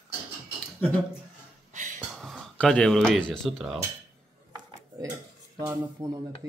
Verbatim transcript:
Kad je Eurovizija? Sutra, ali? E, stvarno puno me pita.